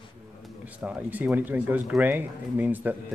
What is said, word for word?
Start. You see when it, when it goes grey, it means that